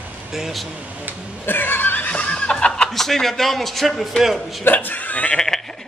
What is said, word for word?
Dancing. You see me up there, I almost tripped and fell, but you know.